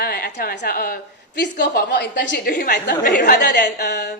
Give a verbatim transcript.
I tell myself, uh, please go for more internship during my term break rather than uh,